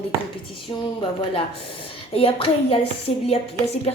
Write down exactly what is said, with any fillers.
des compétitions, bah voilà. Et après, il y a ces, il y a, il y a ces personnes